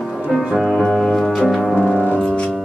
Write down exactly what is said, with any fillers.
(no speech)